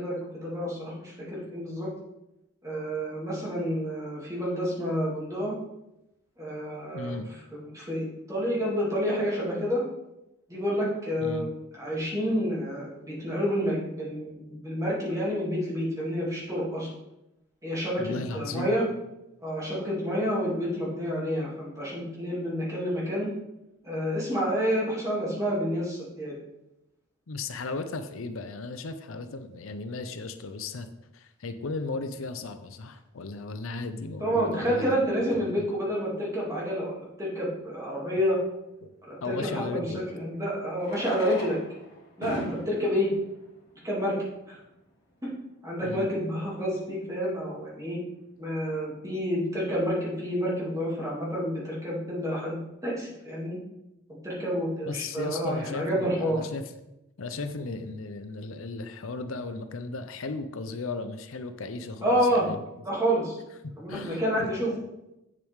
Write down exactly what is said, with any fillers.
انا كنت بتابعها الصراحه، مش فاكر فين بالظبط. آه مثلا آه، في بلده اسمها بندقه، آه مم. في, في ايطاليا، جنب ايطاليا حاجه شبه كده. دي بيقول لك مم. آه عايشين، آه بيتنقلوا بالم... بال... بالمركب يعني من بيت لبيت، فاهمني؟ مفيش طرق اصلا، هي شبكه والله آه، العظيم. ميه. اه شبكه ميه والبيوت مبنيه عليها، فانت عشان تتنقل من مكان لمكان. آه اسمع ايه، بحث عن اسمها فينيسا بتهيألي. بس حلاوتها في ايه بقى؟ يعني انا شايف حلاوتها، يعني ماشي قشطه، بس هيكون الموارد فيها صعبه صح ولا ولا عادي طبعا موجوده تخيل كده، وعادي؟ انت نازل من بيتكو، بدل ما بتركب عجله ولا بتركب عربيه ولا او بتركب ماشي على حتى موتوسيكل، رجلك. لا اه ماشي على رجلك. لا انت بتركب ايه؟ بتركب مركب. عندك مم. مركب بقى خاص بيك، فاهم؟ او يعني ايه، ما في بتركب مركب، في مركب الضوافر عامة بتركب بتبدأ لحد تاكسي، فاهمني؟ وبتركب وبتمشي، بس يا اسطى انا فاه يعني شايف عجبني ان انا الحوار. شايف انا شايف ان ان ان ال- الحوار ده او المكان ده حلو كزياره، مش حلو كعيشه خالص اه يعني. لا خالص، انا بقول لك مكان عايز اشوفه.